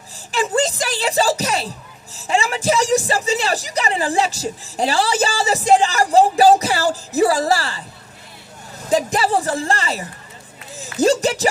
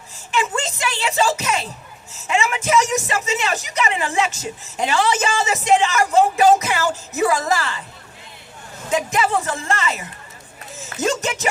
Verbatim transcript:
And we say it's okay. And I'm going to tell you something else. You got an election. And all y'all that said our vote don't count, you're a lie. The devil's a liar. You get your